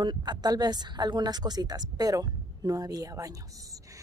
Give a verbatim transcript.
tal vez algunas cositas, pero no había baños.